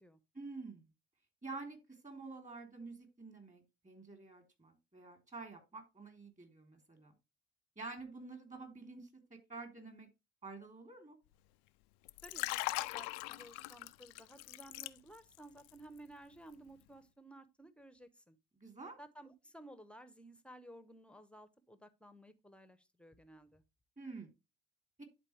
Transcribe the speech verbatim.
diyor. Hımm. Yani, kısa molalarda müzik dinlemek, pencereyi açmak veya çay yapmak bana iyi geliyor mesela. Yani, bunları daha bilinçli tekrar denemek faydalı olur mu? Tabii, bu egzersiz ve alışkanlıkları daha düzenli uygularsan zaten hem enerji hem de motivasyonun arttığını göreceksin. Güzel. Zaten bu kısa molalar zihinsel yorgunluğu azaltıp odaklanmayı kolaylaştırıyor genelde. Hımm. Peki